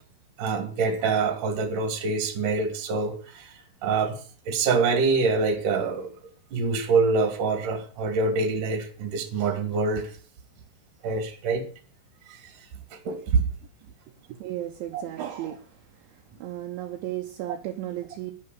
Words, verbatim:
uh, get uh, all the groceries, milk. So uh, it's a very uh, like uh, useful uh, for uh, for your daily life in this modern world, uh, right? Yes, exactly. Uh, nowadays, uh, technology